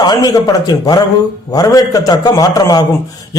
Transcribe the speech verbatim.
ஆன்மீக படத்தின் வரவு வரவேற்கத்தக்க மாற்றமாகும்.